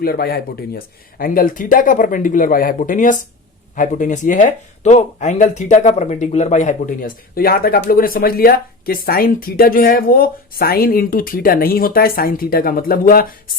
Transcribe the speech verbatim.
Perpendicular by hypotenuse, angle theta का perpendicular by hypotenuse, hypotenuse ये है तो एंगल थीटा का परपेंडिकुलर बाय हाइपोटेनियस। तो यहां तक आप लोगों ने समझ लिया कि साइन थीटा जो है वो साइन इंटू थीटा नहीं होता है, साइन थीटा का मतलब हुआ